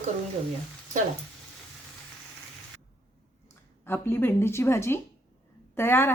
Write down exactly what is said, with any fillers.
करून घेऊया. चला, आपली भेंडीची भाजी तयार आहे.